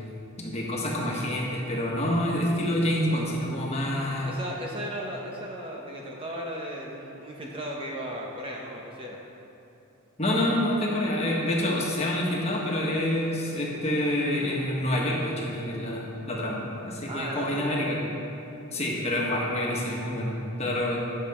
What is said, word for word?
de cosas como agentes, pero no estilo James Bond, sino como más... Esa, esa era la, esa era de que trataba era de un infiltrado que iba a Corea, ¿no? Algo así era. No, no, no, no tengo idea. De hecho, se llama infiltrado, pero es este, en Nueva York, de hecho, es la, la trama. Así que ah, es como en América. Sí, pero es más, muy buenísimo. Claro.